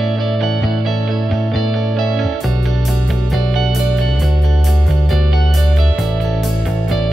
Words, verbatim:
(no speech)